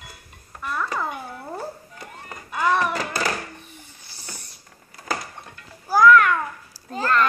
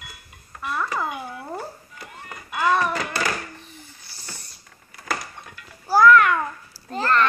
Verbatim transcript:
Oh. Oh. Wow. Yeah.